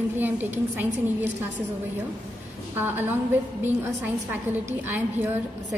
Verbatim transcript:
Currently, I am taking science and E V S classes over here. Uh, along with being a science faculty, I am here